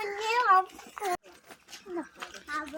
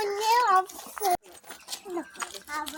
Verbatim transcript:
Anne yapsın.